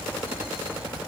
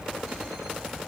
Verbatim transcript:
(no speech)